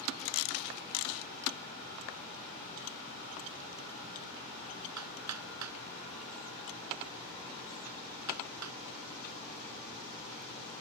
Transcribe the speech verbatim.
(no speech)